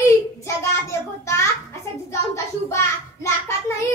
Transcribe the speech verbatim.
जगा देखो ता असं जाऊन ता शुभा लाखात नाही